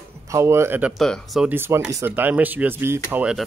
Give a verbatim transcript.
power adapter. So this one is a Dymesh U S B power adapter.